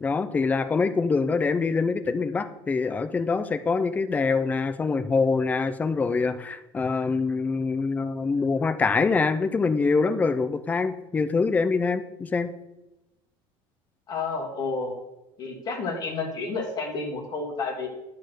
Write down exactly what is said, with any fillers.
Đó thì là có mấy cung đường đó để em đi lên mấy cái tỉnh miền Bắc, thì ở trên đó sẽ có những cái đèo nè, xong rồi hồ nè, xong rồi ờ, mùa hoa cải nè, nói chung là nhiều lắm, rồi ruộng bậc thang, nhiều thứ để em đi thêm đi xem. Ờ, ồ, thì chắc nên em nên chuyển lịch sang đi mùa thu, tại vì